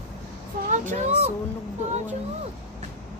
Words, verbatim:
May sunog doon.